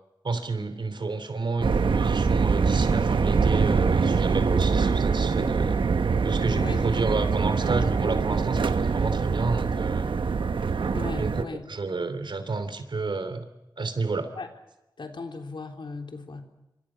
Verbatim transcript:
Je pense qu'ils me ils me feront sûrement une proposition, heu, d'ici la fin de l'été, heu, si jamais bon, s'ils sont satisfaits de de ce que j'ai pu produire, heu, pendant le stage. Mais bon là, pour l'instant, ça se passe vraiment très bien donc heu, Ouais, donc bon, ouais. je j'attends un petit peu, heu, à ce niveau-là. Ouais, tu attends de voir, heu, de voir.